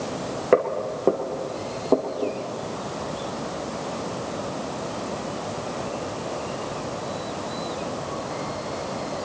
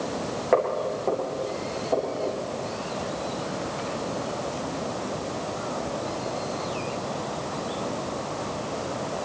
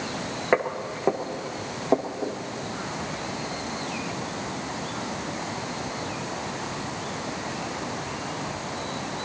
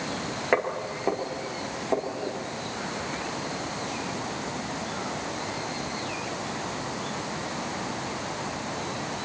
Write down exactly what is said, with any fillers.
(no speech)